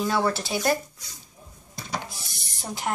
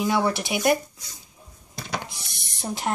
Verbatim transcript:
You know where to tape it. Sometimes